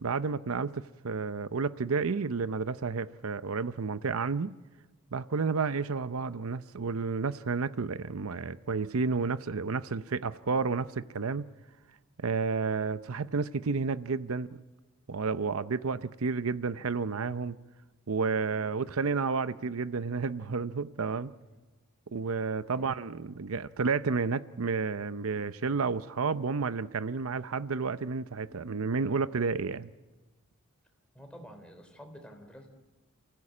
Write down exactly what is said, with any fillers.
بعد ما اتنقلت في اولى ابتدائي لمدرسه هي في قريبه في المنطقه عندي. بقى كلنا بقى ايه شبه بعض، والناس والناس هناك م- كويسين، ونفس ونفس الافكار ونفس الكلام. آه، صاحبت ناس كتير هناك جدا، وقضيت وقت كتير جدا حلو معاهم، و... واتخانقنا مع بعض كتير جدا هناك برضه. تمام. وطبعا جا- طلعت من هناك م- بشلة وصحاب هم اللي مكملين معايا لحد دلوقتي من ساعتها، من من أولى ابتدائي يعني. اه طبعا الصحاب بتاع المدرسة.